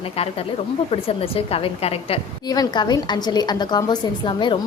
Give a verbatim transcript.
அந்த கேரக்டர்லேயே ரொம்ப பிடிச்சிருந்துச்சு கவின் கேரக்டர். ஈவன் கவின் அஞ்சலி அந்த காம்போ சீன்ஸ் எல்லாமே ரொம்ப